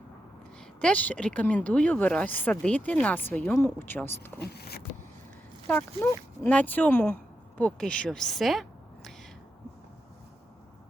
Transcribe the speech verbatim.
Теж рекомендую садити на своєму участку. Так, ну, на цьому поки що все.